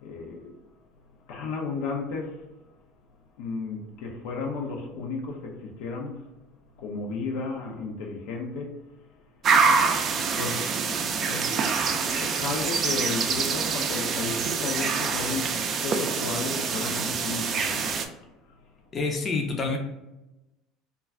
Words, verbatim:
eh, tan abundantes mmm, que fuéramos los únicos que existiéramos como vida inteligente. Es algo que incluso con características eh, sí, totalmente.